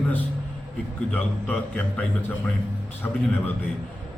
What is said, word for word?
ਇੱਕ ਜਾਗਰੂਕਤਾ camp type ਵਿੱਚ ਆਪਣੇ ਸਬ ਡਿਵੀਜ਼ਨ ਲੈਵਲ ਤੇ